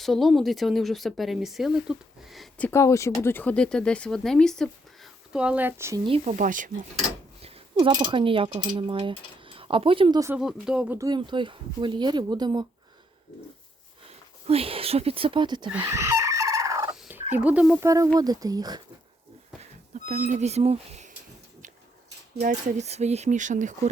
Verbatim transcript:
солому. Дивіться, вони вже все перемісили тут. Цікаво, чи будуть ходити десь в одне місце в туалет, чи ні, побачимо. Ну, запаху ніякого немає. А потім добудуємо той вольєр і будемо... Ой, що підсипати тебе? І будемо переводити їх. Напевне, візьму яйця від своїх мішаних курей.